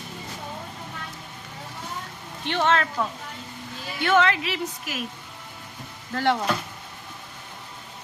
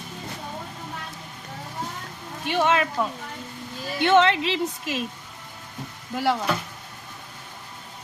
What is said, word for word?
Q R po. Q R Dreamscape. Dalawa.